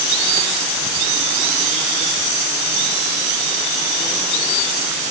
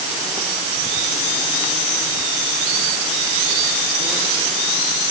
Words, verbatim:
(no speech)